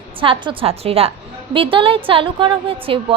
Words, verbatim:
ছাত্রছাত্রীরা। বিদ্যালয়ে চালু করা হয়েছে